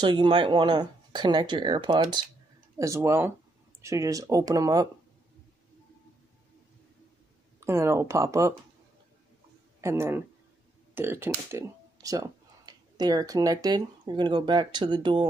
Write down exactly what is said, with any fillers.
So you might want to connect your AirPods as well. So you just open them up, and then it will pop up, and then they're connected. So they are connected. You're going to go back to the dual